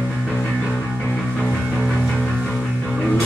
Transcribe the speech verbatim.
(no speech)